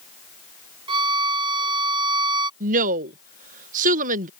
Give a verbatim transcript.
No. Suleiman.